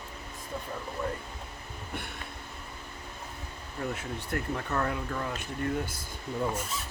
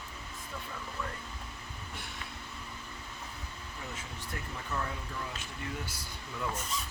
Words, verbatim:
stuff out of the way. Really should have just taken my car out of the garage to do this, but oh well.